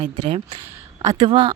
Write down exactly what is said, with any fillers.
ಇದ್ದರೆ ಅಥವಾ